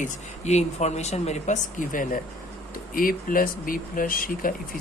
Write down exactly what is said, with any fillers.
ये इंफॉर्मेशन मेरे पास गिवन है। तो ए प्लस बी प्लस सी का